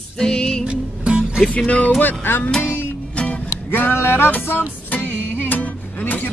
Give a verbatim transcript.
If you know what I mean, gotta let off some steam. And if you